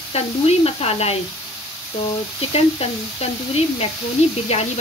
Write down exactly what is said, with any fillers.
तंदूरी मसाला है। तो chicken tandoori macaroni biryani